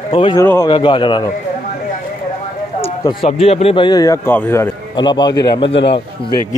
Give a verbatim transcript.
वो भी शुरू हो गया गाजर। तो सब्जी अपनी पई हुई है काफ़ी सारी, अल्लाह पाक की रहमत दे नाल।